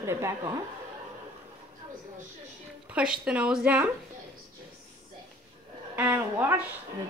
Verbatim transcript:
Put it back on. Push the nose down. And watch the